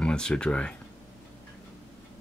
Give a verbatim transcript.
once they're dry.